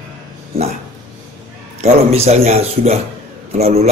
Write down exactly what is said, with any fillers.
Nah, kalau misalnya sudah terlalu lama